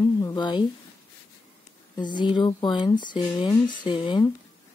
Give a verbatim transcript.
by zero point seven seven